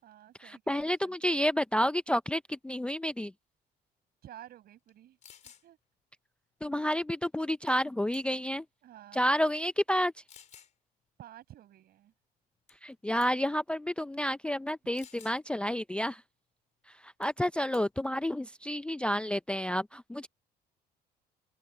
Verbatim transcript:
हाँ सही कह रही पहले तो थी। मुझे ये बताओ कि चॉकलेट कितनी हुई मेरी। चार हो गई पूरी। तुम्हारी भी तो पूरी चार हो ही गई हैं। हाँ। चार हो गई है कि पांच। पांच हो गई है। यार यहाँ पर भी तुमने आखिर अपना तेज दिमाग चला ही दिया। अच्छा चलो तुम्हारी हिस्ट्री ही जान लेते हैं आप मुझे।